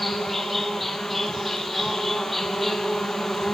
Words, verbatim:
(no speech)